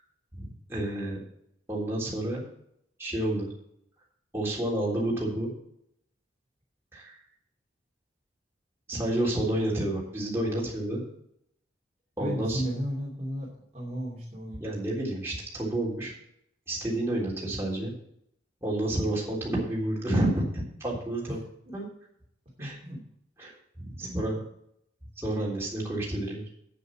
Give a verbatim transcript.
Eee, ondan sonra şey oldu. Osman aldı bu topu. Sadece Osman oynatıyor bak. Bizi de oynatmıyordu. Evet, Ondan bizim sonra neden oynatmadığını anlamamıştım o gün. ya ne bileyim işte topu olmuş. İstediğini oynatıyor sadece. Ondan sonra Osman topu bir vurdu. Patladı top. Sonra sonra annesine koştu direkt.